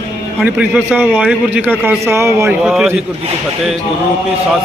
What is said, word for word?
ਹਾਂਜੀ ਪ੍ਰਿੰਸੀਪਲ ਸਾਹਿਬ, ਵਾਹਿਗੁਰੂ ਜੀ ਕਾ ਖਾਲਸਾ ਵਾਹਿਗੁਰੂ ਜੀ ਕੀ ਫਤਿਹ। ਗੁਰੂ ਰੂਪੀ ਸਾਧ